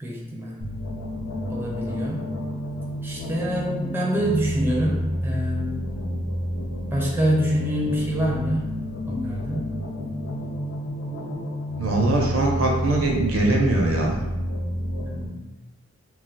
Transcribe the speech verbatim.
Büyük ihtimal. Olabiliyor. İşte ben böyle düşünüyorum. Ee, başka düşündüğün bir şey var mı onlarda? Vallahi şu an aklıma ge- gelemiyor ya.